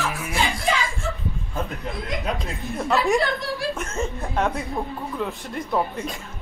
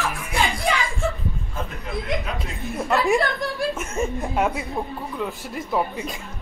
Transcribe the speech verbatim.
अभी अभी बुक को ग्रोसरी टॉपिक